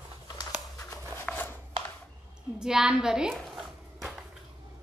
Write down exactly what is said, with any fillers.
January